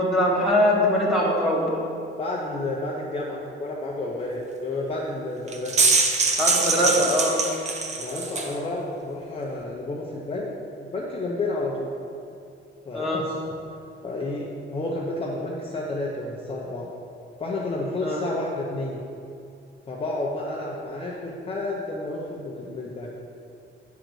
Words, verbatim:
بنلعب لحد ما نتعب ونروح. بعد بعد الجامعة ولا بعد عقبال بعد المدرسة. بعد المدرسة اه. أنا بقى بروح لبابا في البنك، البنك جنبنا على طول. اه. فإيه هو كان بيطلع من البنك الساعة تلاتة من الساعة أربعة، فإحنا كنا بنخلص الساعة واحدة اتنين، فبقعد بقى ألعب معاه لحد ما أخرج من البنك.